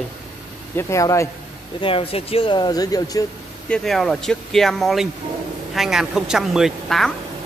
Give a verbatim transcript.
Tiếp theo đây, tiếp theo sẽ chiếc uh, giới thiệu chiếc tiếp theo là chiếc Kia Morning hai nghìn không trăm mười tám.